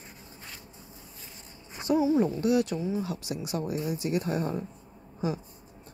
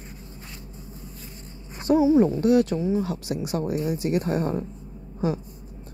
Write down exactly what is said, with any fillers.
所以我諗龍都係一種合成獸嚟嘅，你自己睇下啦嚇。